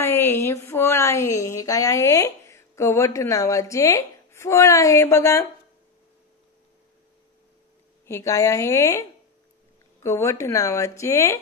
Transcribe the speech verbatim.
आहे हे फळ आहे. हे काय आहे? कवठ नावाचे फळ आहे. बघा हे काय आहे? कवठ नावाचे